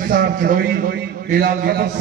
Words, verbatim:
साहब जड़ोई